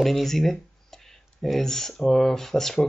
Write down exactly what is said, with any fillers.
What in E C way is our first program.